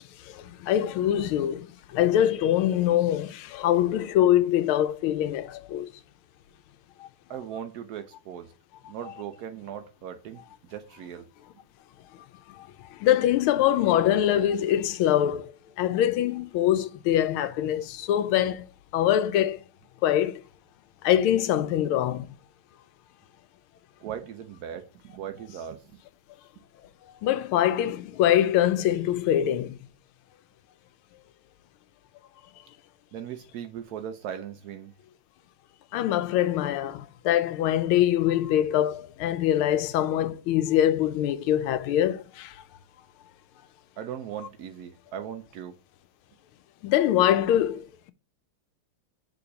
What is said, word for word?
I choose you. I just don't know how to show it without feeling exposed. I want you to expose. Not broken, not hurting, just real. The things about modern love is it's loud. Everything posts their happiness. So when ours get quiet, I think something wrong. Quiet isn't bad, quiet is ours. But what if quiet turns into fading? Then we speak before the silence win. I'm afraid, Maya, that one day you will wake up and realize someone easier would make you happier. I don't want easy, I want you. Then what do